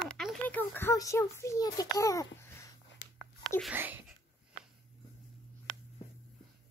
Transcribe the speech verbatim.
I'm gonna go call Sophia the cat. If